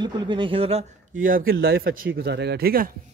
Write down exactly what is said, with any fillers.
बिल्कुल भी नहीं हिल रहा, ये आपकी लाइफ अच्छी गुजारेगा। ठीक है।